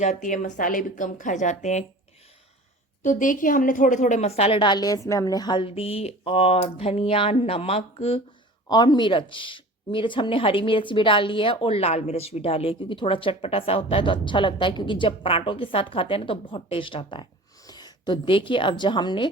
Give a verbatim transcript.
जाती है, मसाले भी कम खाए जाते हैं। तो देखिए हमने थोड़े थोड़े मसाले डाले हैं। इसमें हमने हल्दी और धनिया, नमक और मिर्च मिर्च हमने हरी मिर्च भी डाली है और लाल मिर्च भी डाली है, क्योंकि थोड़ा चटपटा सा होता है तो अच्छा लगता है, क्योंकि जब पराठों के साथ खाते हैं ना तो बहुत टेस्ट आता है। तो देखिए अब जब हमने